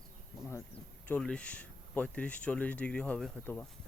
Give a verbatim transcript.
মনে হয় চল্লিশ পঁয়ত্রিশ চল্লিশ ডিগ্রি হবে হয়তো বা।